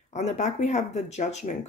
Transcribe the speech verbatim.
On the back, we have the Judgment